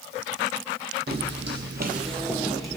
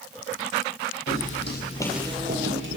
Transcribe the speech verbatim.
(no speech)